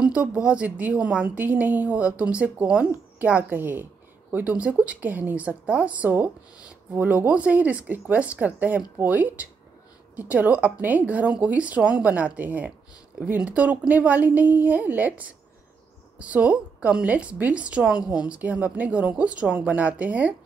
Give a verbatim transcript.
तुम तो बहुत ज़िद्दी हो, मानती ही नहीं हो, अब तुमसे कौन क्या कहे, कोई तुमसे कुछ कह नहीं सकता। सो वो लोगों से ही रिक्वेस्ट करते हैं पोइट कि चलो अपने घरों को ही स्ट्रॉन्ग बनाते हैं, विंड तो रुकने वाली नहीं है, let's so come let's build strong Holmes, कि हम अपने घरों को स्ट्रॉन्ग बनाते हैं।